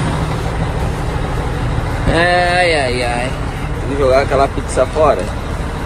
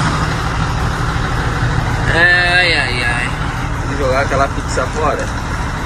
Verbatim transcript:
Ai, ai, ai. Vou jogar aquela pizza fora.